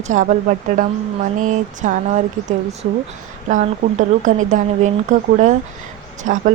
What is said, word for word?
చేపలు పట్టడం అని చాలా వరకు తెలుసు అలా అనుకుంటారు కానీ దాని వెనుక కూడా చేపలు